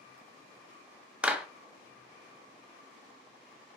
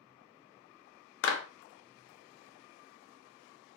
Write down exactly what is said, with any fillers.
(no speech)